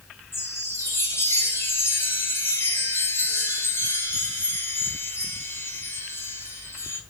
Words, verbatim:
(no speech)